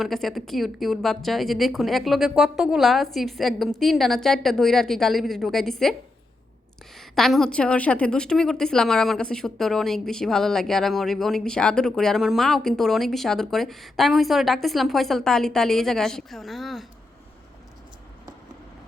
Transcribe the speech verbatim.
আমার কাছে এত কিউট কিউট বাচ্চা। এই যে দেখুন এক লগে কতগুলা চিপস একদম তিনটা না চারটা ধইরা আর কি গালের ভিতরে ঢোকাই দিছে। তা আমি হচ্ছে ওর সাথে দুষ্টুমি করতেছিলাম আর আমার কাছে সত্যি ওর অনেক বেশি ভালো লাগে আর আমি ওর অনেক বেশি আদরও করি আর আমার মাও কিন্তু ওর অনেক বেশি আদর করে। তাই আমি হচ্ছে ওরা ডাকতেছিলাম ফয়সাল তালি তালি এই জায়গায় আসে খাও না।